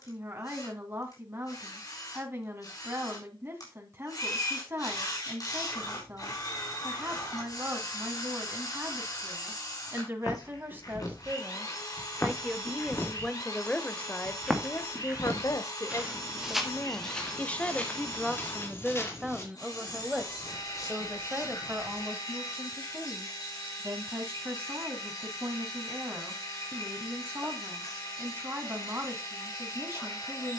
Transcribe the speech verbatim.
Fixing her eyes on a lofty mountain, having on its brow a magnificent temple, she sighed, and said to herself, "Perhaps my love, my lord, inhabits there," and directed her steps thither. Psyche obediently went to the river side, prepared to do her best to execute the command. She shed a few drops from the bitter fountain over her lips, though the sight of her almost moved him to pity, then touched her side with the point of his arrow, lady and sovereign, and tried by modesty and submission to win